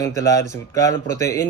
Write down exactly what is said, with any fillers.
yang telah disebutkan protein